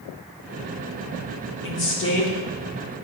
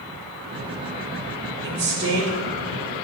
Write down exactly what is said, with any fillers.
Instead,